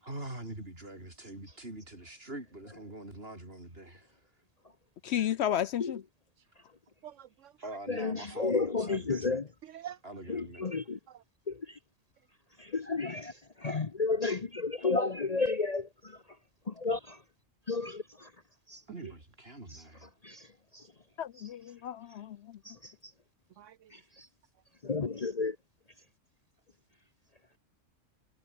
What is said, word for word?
Oh, I need to be dragging this T V, T V to the street, but it's gonna go in this laundry room today. Q, you saw what I sent you? Uh, no, my phone on silent. I'll look at it in a minute. I need to bring some candles down here.